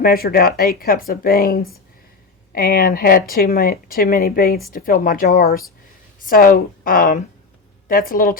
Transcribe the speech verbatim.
measured out eight cups of beans and had too many, too many beans to fill my jars. So um, that's a little